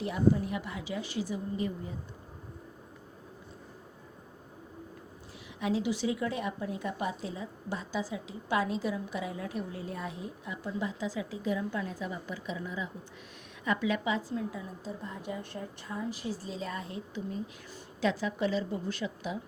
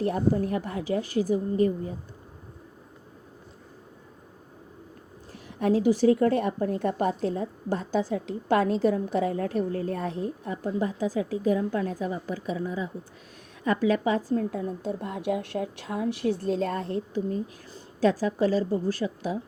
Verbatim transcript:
त्यासाठी आपण ह्या भाज्या शिजवून घेऊयात. आणि दुसरीकडे आपण एका पातेल्यात भातासाठी पाणी गरम करायला ठेवलेले आहे. आपण भातासाठी गरम पाण्याचा वापर करणार आहोत. आपल्या पाच मिनटानंतर भाज्या अशा छान शिजलेल्या आहेत. तुम्ही त्याचा कलर बघू शकता.